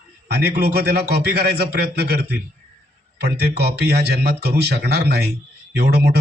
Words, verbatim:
अनेक लोक त्याला कॉपी करायचा प्रयत्न करतील, पण ते कॉपी ह्या जन्मात करू शकणार नाही. एवढं मोठं